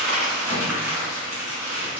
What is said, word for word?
(no speech)